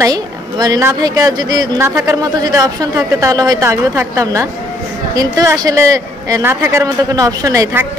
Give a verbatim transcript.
তাই মানে না থাকা যদি না থাকার মতো যদি অপশন থাকতো তাহলে হয়তো আমিও থাকতাম না, কিন্তু আসলে না থাকার মতো কোনো অপশন নেই, থাকতে